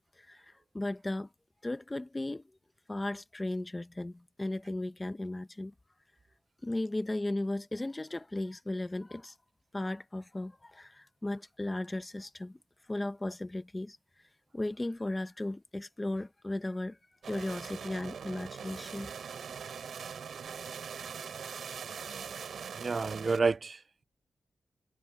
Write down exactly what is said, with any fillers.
But the truth could be far stranger than anything we can imagine. Maybe the universe isn't just a place we live in, it's part of a much larger system full of possibilities waiting for us to explore with our curiosity and imagination. Yeah, you're right.